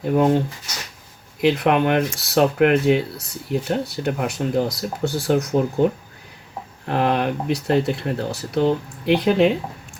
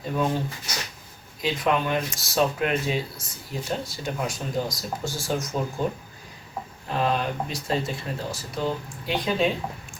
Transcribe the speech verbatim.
এবং এর firmware software যে এটা সেটা ভার্সন দেওয়া আছে, প্রসেসর ফোর কোর, বিস্তারিত এখানে দেওয়া আছে। তো এইখানে